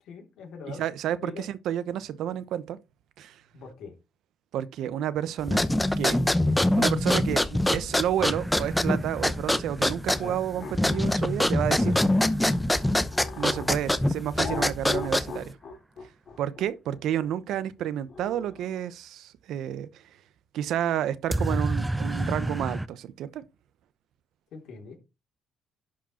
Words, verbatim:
Sí, es ¿Y verdad. sa- sabes por qué Mira, siento yo que no se toman en cuenta? ¿por qué? Porque una persona que, una persona que es solo vuelo, o es plata, o es bronce, o que nunca ha jugado competitivo en su vida, te va a decir, no se puede, es más fácil una carrera universitaria. ¿Por qué? Porque ellos nunca han experimentado lo que es eh, quizá estar como en un, un rango más alto, ¿se entiende? ¿Se entiende?